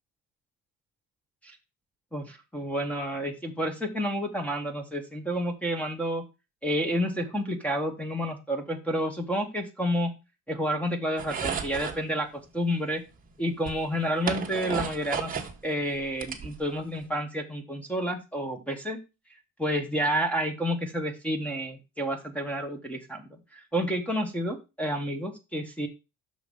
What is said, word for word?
Uf, bueno, es que por eso es que no me gusta Mando, no sé, siento como que Mando, eh, eh, no sé, es complicado, tengo manos torpes, pero supongo que es como eh, jugar con teclado de ratón, que ya depende de la costumbre, y como generalmente la mayoría nos eh, tuvimos la infancia con consolas o P C, pues ya ahí como que se define qué vas a terminar utilizando. Aunque he conocido eh, amigos que sí